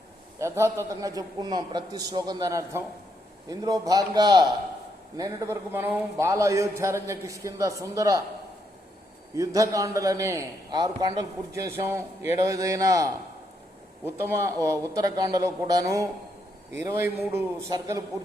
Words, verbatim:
యథాతథంగా చెప్పుకున్నాం ప్రతి శ్లోకం దాని అర్థం. ఇందులో భాగంగా నిన్నటి వరకు మనం బాల అయోధ్యారణ్య కిష్కింధ సుందర యుద్ధకాండలని ఆరు కాండలు పూర్తి చేసాం. ఏడవదైన ఉత్తమ ఉత్తరకాండలో కూడాను ఇరవై మూడు సర్గలు పూర్తి